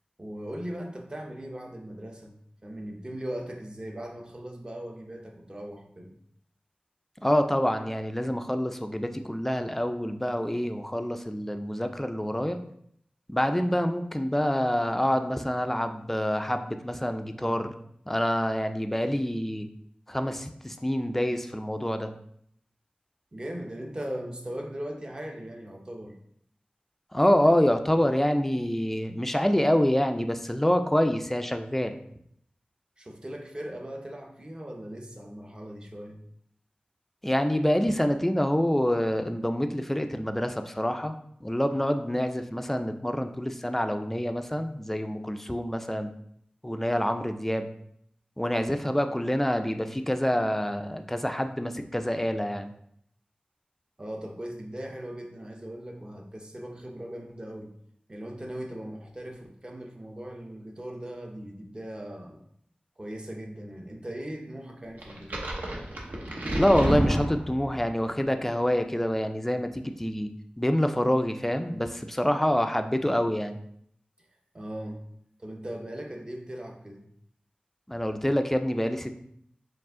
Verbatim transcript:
وقول لي بقى انت بتعمل ايه بعد المدرسة؟ فاهم يعني بتملي وقتك ازاي بعد ما تخلص بقى واجباتك وتروح وكده؟ اه طبعا، يعني لازم اخلص واجباتي كلها الاول بقى وايه، واخلص المذاكره اللي ورايا. بعدين بقى ممكن بقى اقعد مثلا العب حبه مثلا جيتار. انا يعني بقالي خمس ست سنين دايس في الموضوع ده. جامد، يعني انت مستواك دلوقتي عالي يعني يعتبر. اه اه يعتبر يعني مش عالي قوي يعني، بس اللي هو كويس يعني شغال. شفت لك فرقة بقى تلعب فيها ولا لسه على المرحلة دي شوية؟ يعني بقالي سنتين اهو، آه، انضميت لفرقة المدرسة بصراحة، والله بنقعد نعزف مثلا، نتمرن طول السنة على أغنية مثلا زي أم كلثوم مثلا، أغنية لعمرو دياب، ونعزفها بقى كلنا. بيبقى فيه كذا كذا حد ماسك كذا آلة يعني. اه طب كويس، دي بداية حلوة جدا عايز اقول لك، وهتكسبك خبرة جامدة قوي. يعني لو انت ناوي تبقى محترف وتكمل في موضوع الجيتار ده، دي دي بداية كويسة جدا. يعني انت ايه طموحك يعني في الجيتار؟ لا والله مش حاطط طموح، يعني واخدها كهواية كده بقى، يعني زي ما تيجي تيجي بيملى فراغي فاهم، بس بصراحة حبيته قوي يعني. اه طب انت بقالك قد ايه بتلعب كده؟ ما أنا قلت لك يا ابني بقالي ست